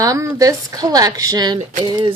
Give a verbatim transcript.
Um, this collection is